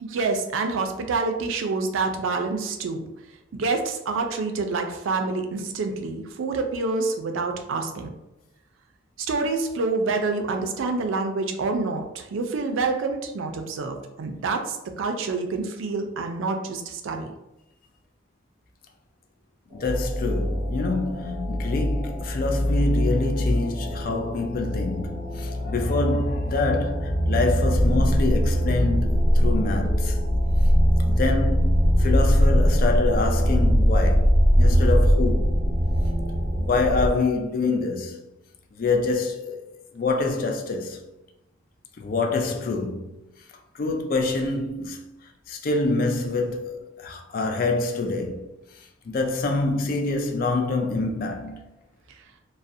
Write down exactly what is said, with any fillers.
Yes, and hospitality shows that balance too. Guests are treated like family instantly. Food appears without asking. Stories flow whether you understand the language or not. You feel welcomed, not observed. And that's the culture you can feel and not just study. That's true. You know, Greek philosophy really changed how people think. Before that, life was mostly explained through maths. Then, philosophers started asking why instead of who. Why are we doing this? We are just, what is justice? What is true? Truth questions still mess with our heads today. That's some serious long term impact.